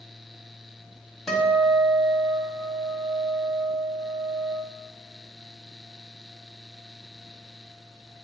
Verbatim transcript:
(no speech)